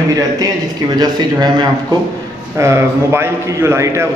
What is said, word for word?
भी रहते हैं, जिसकी वजह से जो है मैं आपको मोबाइल की जो लाइट है